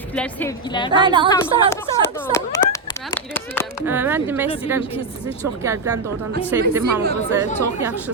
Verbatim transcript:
Sevgiler. Ben alkışlar alkışlar alkışlar. Ben İrəş hocam. Ben demək istəyirəm ki, sizi çox qəlbdən doğrudan sevdim hamınızı. Çox yaxşı